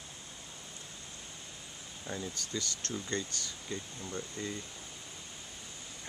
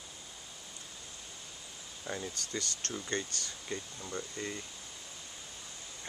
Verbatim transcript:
and it's this two gates, gate number A